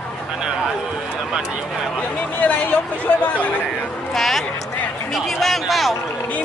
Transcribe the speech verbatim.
ขนาดน้ำมันยกไหนวะยังไม่มีอะไรยกไปช่วยบ้างคะมีที่ว่างเปล่า